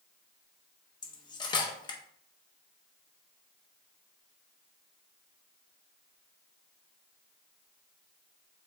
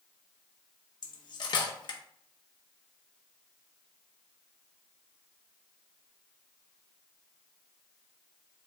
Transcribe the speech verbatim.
(no speech)